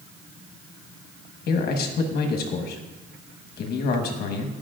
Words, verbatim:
Here I split my discourse. Give me your arms in front of you.